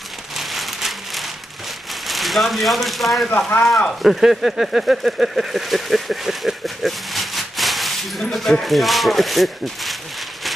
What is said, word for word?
She's on the other side of the house. She's in the backyard.